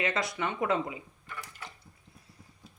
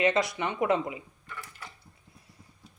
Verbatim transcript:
കഷ്ണം കുടംപുളി.